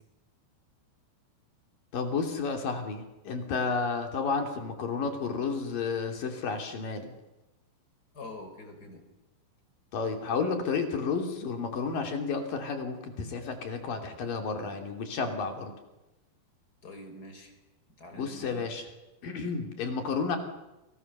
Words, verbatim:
طب بص بقى يا صاحبي انت، طبعا في المكرونات والرز آه، صفر على الشمال. اه، كده كده. طيب هقول لك طريقة الرز والمكرونة عشان دي اكتر حاجة ممكن تسعفك هناك وهتحتاجها بره يعني وبتشبع برضه. طيب ماشي، تعالى بص يا نبدأ. باشا، المكرونة